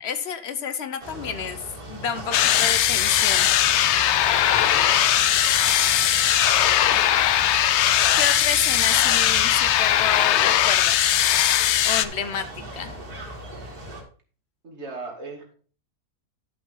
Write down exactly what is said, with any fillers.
Ese, esa escena también es, da un poquito de tensión. ¿Qué otra escena así súper guau recuerdas? O emblemática. Ya, es